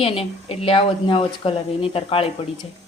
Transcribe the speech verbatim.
ને એટલે આવો જ ને આવો જ કલર, એની તાર કાળી પડી જાય.